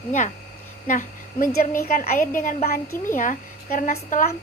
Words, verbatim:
Nah, menjernihkan air dengan bahan kimia karena setelah